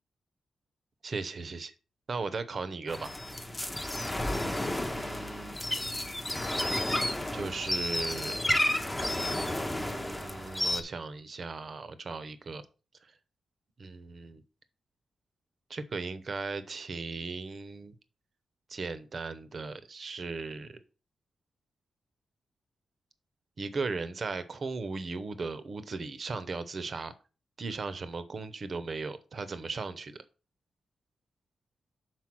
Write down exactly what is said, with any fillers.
谢谢谢谢。那我再考你一个吧，就是我想一下，我找一个，嗯，这个应该挺简单的，是一个人在空无一物的屋子里上吊自杀，地上什么工具都没有，他怎么上去的？